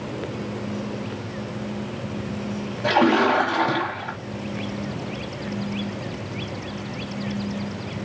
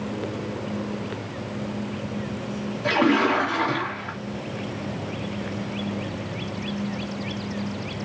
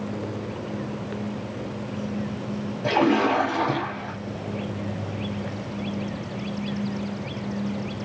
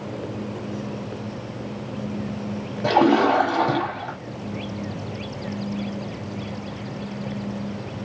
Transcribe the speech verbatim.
(no speech)